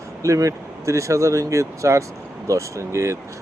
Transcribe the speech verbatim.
Limit তিরিশ হাজার ringgit, charge দশ রিঙ্গিত।